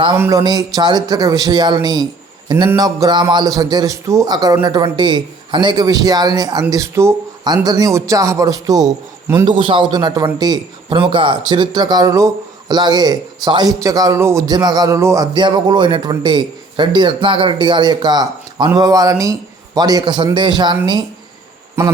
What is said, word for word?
గ్రామంలోని చారిత్రక విషయాలని ఎన్నెన్నో గ్రామాలు సంచరిస్తూ అక్కడ ఉన్నటువంటి అనేక విషయాలని అందిస్తూ అందరినీ ఉత్సాహపరుస్తూ ముందుకు సాగుతున్నటువంటి ప్రముఖ చరిత్రకారులు, అలాగే సాహిత్యకారులు, ఉద్యమకారులు, అధ్యాపకులు అయినటువంటి రెడ్డి రత్నాకర్ రెడ్డి గారి యొక్క అనుభవాలని, వారి యొక్క సందేశాన్ని